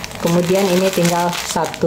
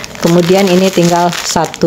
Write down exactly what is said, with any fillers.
Kemudian ini tinggal satu